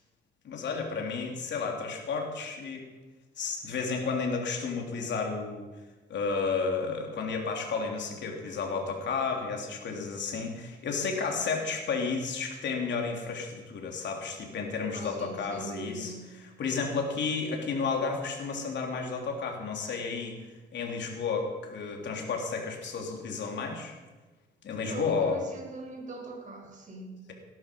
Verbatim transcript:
Mas olha, para mim, sei lá, transportes e se de vez em quando ainda costumo utilizar o. Uh, quando ia para a escola e não sei o que, eu utilizava o autocarro e essas coisas assim. Eu sei que há certos países que têm melhor infraestrutura, sabes? Tipo em termos de autocarros e isso. Por exemplo, aqui, aqui no Algarve costuma-se andar mais de autocarro. Não sei aí em Lisboa que transporte é que as pessoas utilizam mais. Em Lisboa? Agora se anda muito de autocarro, sim.